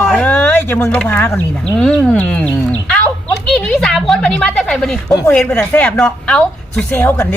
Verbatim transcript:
เฮ้ยจะมึงก็พากันนี่นะเอ้าเมื่อกี้นี้สามคนวันนี้มาจะใส่บันนี้ผมก็เห็นไปแต่แซ่บเนาะเอ้าสุเซลกัน